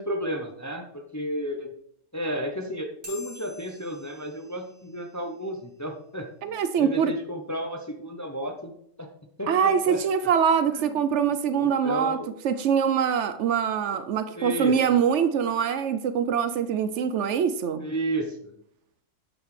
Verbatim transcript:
problemas, né? Porque é, é que assim, todo mundo já tem os seus, né? Mas eu gosto de inventar alguns, então É eu assim, por. inventei de comprar uma segunda moto. Ai, você tinha falado que você comprou uma segunda moto, Então, você tinha uma, uma, uma que consumia isso, muito, não é? E você comprou uma cento e vinte e cinco, não é isso? isso.